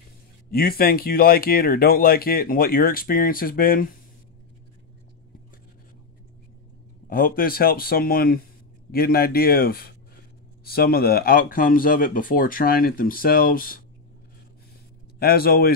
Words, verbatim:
you think you like it or don't like it and what your experience has been. I hope this helps someone get an idea of some of the outcomes of it before trying it themselves. As always,